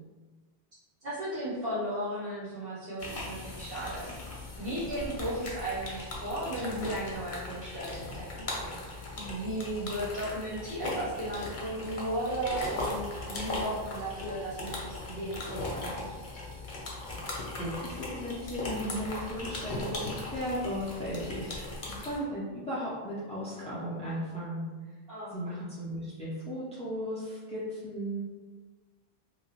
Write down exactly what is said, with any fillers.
Das mit den verlorenen Informationen ist natürlich schade. Wie gehen Profis eigentlich vor, wenn sie eine neue Möglichkeit entdecken? Wie wird dokumentiert, was genau gefunden wurde und wie sorgt man dafür, dass man das Problem verloren hat? Überhaupt mit Ausgrabung anfangen. Sie machen zum Beispiel Fotos, Skizzen,